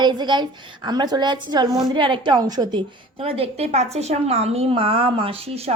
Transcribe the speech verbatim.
এই যে গাইস আমরা চলে যাচ্ছি জল মন্দিরের আরেকটা অংশতে। তোমরা দেখতেই পাচ্ছ সব মামি মা মাসি সব